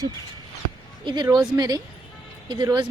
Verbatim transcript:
ఇది రోజ్మెరీ ఇది రోజ్